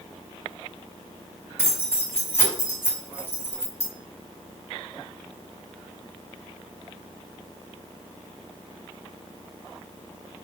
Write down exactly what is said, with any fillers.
(no speech)